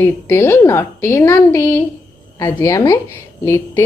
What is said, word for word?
Little नटी नंदी। आज आमे little